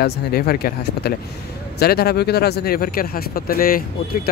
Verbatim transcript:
রাজধানী refer care হাসপাতালে। যারা ধারাবাহিকতা রাজধানী রেফার কেয়ার হাসপাতালে অতিরিক্ত